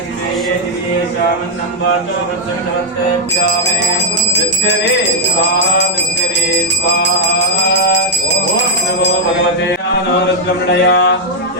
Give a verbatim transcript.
स्वाहा ओम नमो भगवते